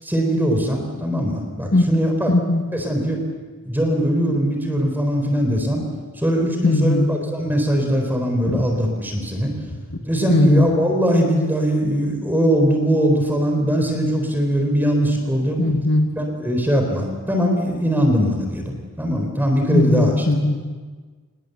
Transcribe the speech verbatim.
sevgili olsan, tamam mı? Bak şunu yapar. Desem ki canım ölüyorum, bitiyorum falan filan desem, sonra üç gün sonra baksam mesajlar falan böyle aldatmışım seni. Desem ki ya vallahi billahi o oldu, bu oldu falan, ben seni çok seviyorum, bir yanlışlık oldu. Ben şey yapma. Tamam, inandım bana diyelim. Tamam, tamam bir kredi daha aç.